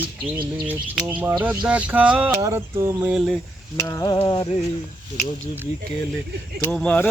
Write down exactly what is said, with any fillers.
বিকেলে তোমার দেখার তো মেলে না রে, রোজ বিকেলে তোমার